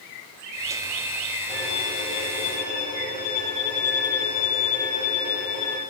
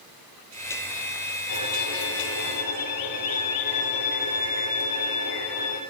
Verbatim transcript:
(no speech)